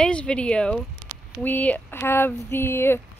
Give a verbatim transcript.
In today's video, we have the